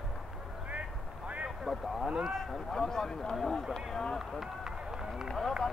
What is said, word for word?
But Anand son comes in, Anand, Anand, Anand,